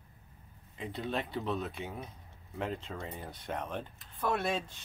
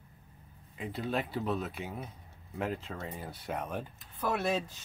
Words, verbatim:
A delectable looking Mediterranean salad. Foliage.